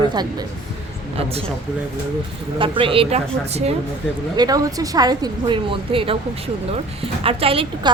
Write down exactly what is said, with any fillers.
থাকবে। আচ্ছা, তারপরে এটা হচ্ছে এটাও হচ্ছে সাড়ে তিন ভরির মধ্যে, এটাও খুব সুন্দর। আর চাইলে একটু